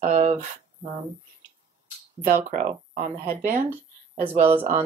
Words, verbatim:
of um, Velcro on the headband as well as on